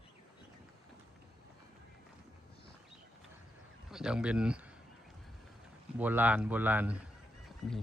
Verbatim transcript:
ยังเป็นโบราณโบราณ